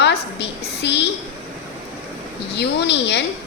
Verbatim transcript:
cross B, C union